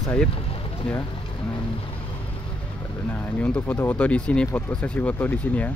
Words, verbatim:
Said ya. Nah, ini untuk foto-foto di sini, foto sesi foto di sini ya.